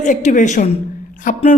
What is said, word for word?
activation আপনার